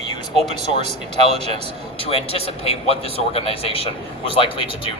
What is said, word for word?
use open source intelligence to anticipate what this organization was likely to do